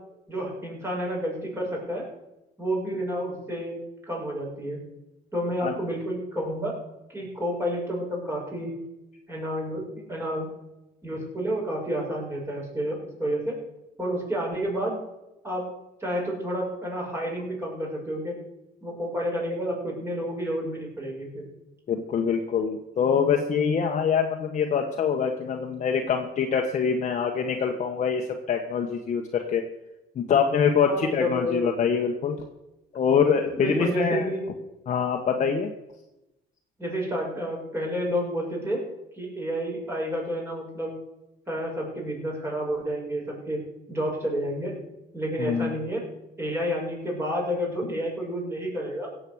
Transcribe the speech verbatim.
जो इंसान है ना गलती कर सकता है वो भी है ना उससे कम हो जाती है। तो मैं हाँ। आपको बिल्कुल कहूँगा कि को पायलट तो मतलब काफ़ी है ना यू है ना यूज़फुल है और काफ़ी आसान रहता है उसके उसकी वजह से। और उसके आने के बाद आप चाहे तो थोड़ा है ना हायरिंग भी कम कर सकते हो, क्योंकि वो को पायलट आने के बाद आपको इतने लोगों की जरूरत भी नहीं पड़ेगी फिर। बिल्कुल बिल्कुल, तो बस यही है। हाँ यार, मतलब ये तो अच्छा होगा कि मतलब मेरे कंपटीटर से भी मैं आगे निकल पाऊंगा ये सब टेक्नोलॉजीज यूज करके। तो आपने मेरे को हाँ अच्छी टेक्नोलॉजी मतलब बताई है बिल्कुल। और बिल्कुल बिजनेस जैसे में। कि हाँ, आप बताइए। जैसे स्टार्ट पहले लोग बोलते थे कि एआई आएगा तो है ना मतलब सारा सबके बिजनेस खराब हो जाएंगे, सबके जॉब्स चले जाएंगे। लेकिन ऐसा हम्म। नहीं है। एआई आने के बाद अगर जो एआई को यूज नहीं करेगा